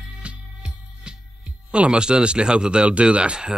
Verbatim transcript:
Well, I most earnestly hope that they'll do that. Uh,